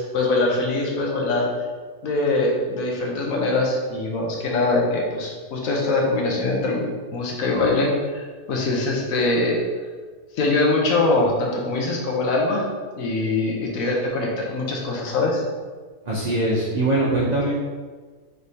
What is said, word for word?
puedes bailar feliz, puedes bailar de, de diferentes maneras y más que nada que pues justo esta combinación entre música y baile, pues es este, sí ayuda mucho, tanto como dices, como el alma y, y te ayuda a conectar con muchas cosas, ¿sabes? Así es. Y bueno, cuéntame.